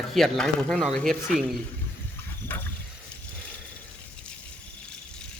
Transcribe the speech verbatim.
เขียดหลังของข้างนอกก็เฮ็ดสิ่งอีก